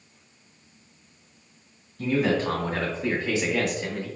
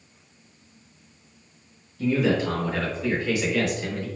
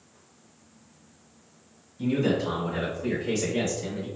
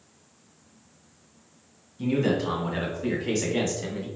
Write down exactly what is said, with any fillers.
He knew that Tom would have a clear case against him, and he